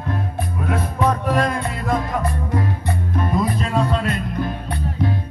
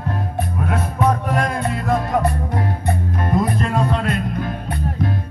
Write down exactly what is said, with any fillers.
Eres parte de mi vida, dulce Nazareno.